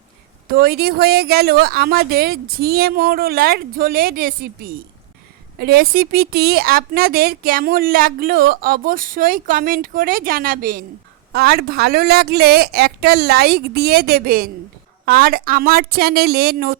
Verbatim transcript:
তৈরি হয়ে গেল আমাদের ঝিঙে মৌরলার ঝোলের রেসিপি। রেসিপিটি আপনাদের কেমন লাগলো অবশ্যই কমেন্ট করে জানাবেন, আর ভালো লাগলে একটা লাইক দিয়ে দেবেন। আর আমার চ্যানেলে নতুন